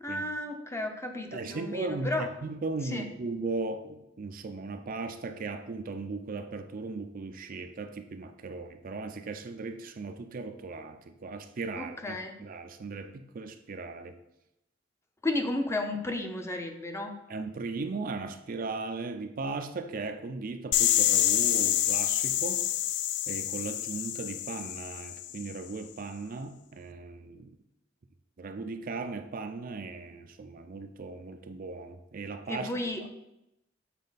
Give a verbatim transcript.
Quindi, Ah, okay, ho capito sai, più o sembra meno, però un, sembra un sì. tubo, insomma, una pasta che ha appunto un buco d'apertura, un buco d'uscita, tipo i maccheroni, però anziché essere dritti sono tutti arrotolati, a spirale, a Okay. spirale, sono delle piccole spirali. Quindi comunque è un primo sarebbe, no? È un primo, è una spirale di pasta che è condita poi col ragù classico e con l'aggiunta di panna, anche, quindi ragù e panna, ehm, ragù di carne e panna e insomma è molto, molto buono. E la E pasta, voi